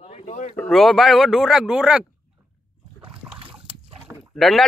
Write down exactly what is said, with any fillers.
रो भाई वो दूर रख दूर रख डंडा